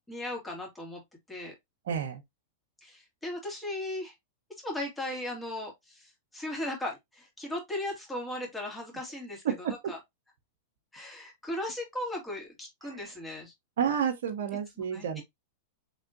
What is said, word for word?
似合うかなと思ってて。ええ。で、私、いつもだいたいあの、すいません、なんか気取ってるやつと思われたら恥ずかしいんですけど、なんかクラシック音楽聴くんですね。ああ、素晴らしい。いつもね。いじゃ